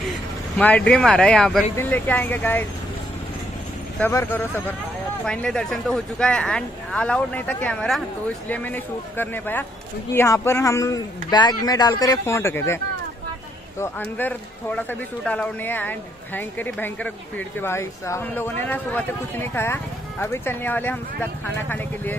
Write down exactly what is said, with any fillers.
My dream आ रहा है यहाँ पर, एक दिन लेके आएंगे गाइस, सबर करो सबर। फाइनली दर्शन तो हो चुका है एंड अलाउड नहीं था कैमरा, तो इसलिए मैंने शूट कर नहीं पाया, क्योंकि यहाँ पर हम बैग में डालकर ये फोन रखे थे, तो अंदर थोड़ा सा भी शूट अलाउड नहीं है। एंड भयंकर ही भयंकर भीड़ के भाई साहब। हम लोगों ने ना सुबह से कुछ नहीं खाया, अभी चलने वाले हम सीधा खाना खाने के लिए।